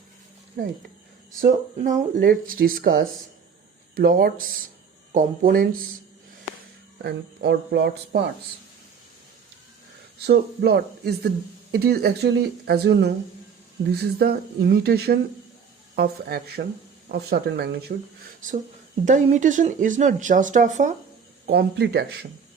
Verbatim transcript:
right? So now let's discuss plots, components and or plots parts. So plot is the it is actually, as you know, this is the imitation of action of certain magnitude. So the imitation is not just of a complete action,